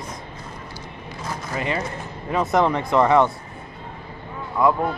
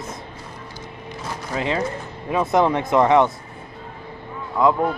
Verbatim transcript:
Right here? They don't sell them next to our house.